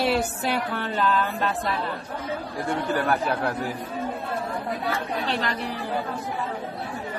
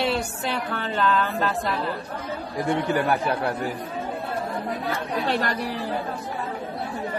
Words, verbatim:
Et cinq ans là, en bas ça là. Et depuis qu'il est marqué à craser?